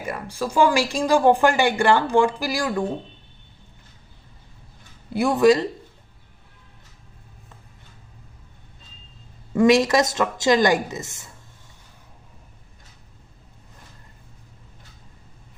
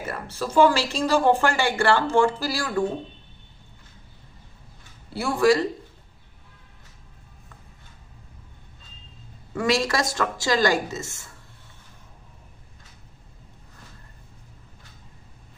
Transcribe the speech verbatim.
diagram. So for making the waffle diagram, what will you do? You will make a structure like this.